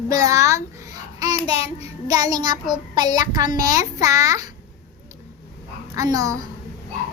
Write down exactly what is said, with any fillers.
vlog. And then, galing nga po pala kami sa ano,